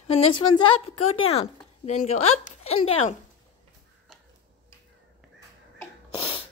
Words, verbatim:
When this one's up, go down. Then go up and down.